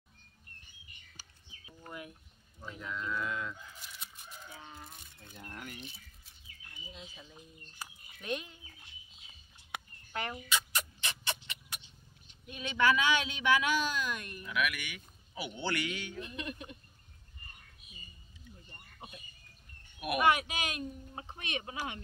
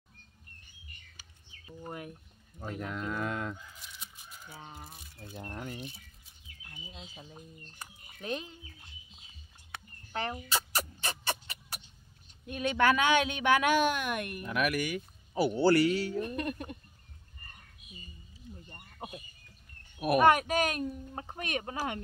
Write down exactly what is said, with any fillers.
Ôi. Ôi da. Dạ. Ôi da nih. Nah, ini guys, sali. Lý. Teo. Lý Lý bạn ơi, Lý bạn ơi. Bạn ơi Lý. Ồ Lý. Ôi da. Ôi. Rồi, đây mà khuya bọn nó